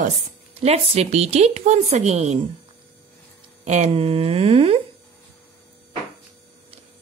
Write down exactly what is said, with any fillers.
Let's repeat it once again. N